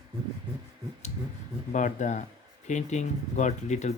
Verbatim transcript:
but the painting got little